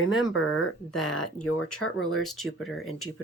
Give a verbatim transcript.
Remember that your chart rulers, Jupiter and Jupiter